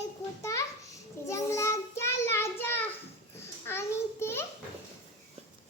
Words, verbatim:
एक होता जंगलाच्या राजा आणि ते